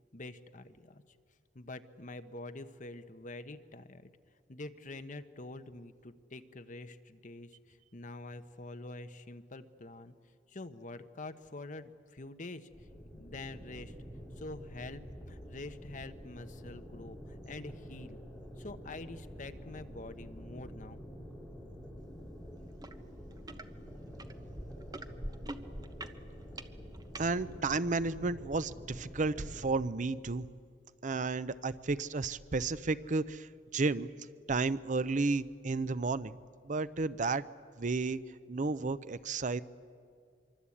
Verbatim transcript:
best ideas. But my body felt very tired. The trainer told me to take rest days. Now I follow a simple plan. So work out for a few days, then rest. So help rest help muscle grow and heal. So I respect my body more now. And time management was difficult for me too. And I fixed a specific uh, gym time early in the morning, but uh, that way no work exercise